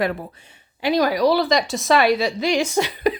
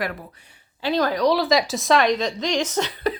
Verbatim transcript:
incredible. Anyway, all of that to say that this